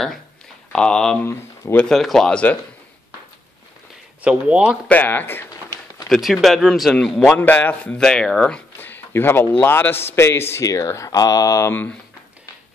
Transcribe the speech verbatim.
um, with a closet. So walk back, the two bedrooms and one bath there. You have a lot of space here. Um,